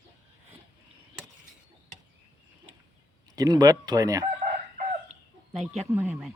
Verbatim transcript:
กินเบิดถ้วยเนี่ยได้จักมื้อมัน